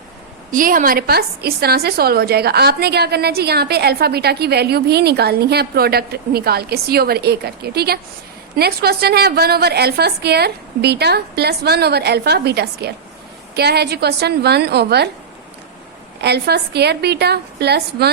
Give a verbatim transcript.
ये हमारे पास इस तरह से सॉल्व हो जाएगा। आपने क्या करना है जी, यहाँ पे अल्फा बीटा की वैल्यू भी निकालनी है, प्रोडक्ट निकाल के सी ओवर ए करके, ठीक है। नेक्स्ट क्वेश्चन है one over alpha square beta plus one over alpha beta square. क्या है जी question, one over alpha square beta plus one